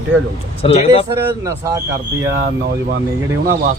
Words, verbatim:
sir ਨਸ਼ਾ ਕਰਦੇ ਆ ਨੌਜਵਾਨ ਨੇ ਜਿਹੜੇ ਉਹਨਾਂ ਵਾਸਤੇ